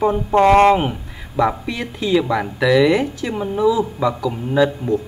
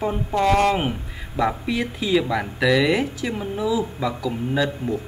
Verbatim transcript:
pon pong bà pia thia bản tế chứ mà nu bà cùng nật một